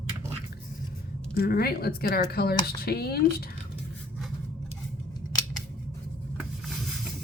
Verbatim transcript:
All right, let's get our colors changed.